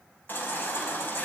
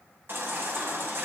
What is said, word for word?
(no speech)